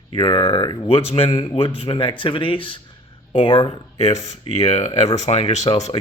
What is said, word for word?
your woodsman woodsman activities, or if you ever find yourself